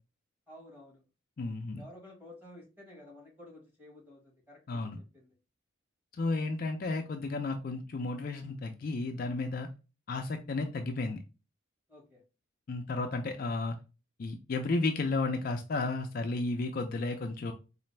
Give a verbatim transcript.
అవునవును. హుహు. ఎవరో ఒకళ్ళు ప్రోత్సాహం ఇస్తేనే గదా! మనకి కూడా కొంచెం చేయబుద్దవుతది. కరెక్టే మీరు అవును. చెప్పింది. సో, ఏంటంటే కొద్దిగా నాకు కొంచెం మోటివేషన్ తగ్గి దాని మీద ఆసక్తి అనేది తగ్గిపోయింది. ఓకే. హ్మ్. తర్వాత అంటే ఆహ్, ఈ ఎవ్రీ వీక్ ఎళ్ళేవాడిని కాస్త సర్లే ఈ వీక్ వద్దులే కొంచెం